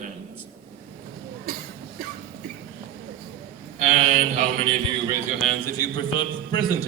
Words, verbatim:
And how many of you raise your hands if you prefer present?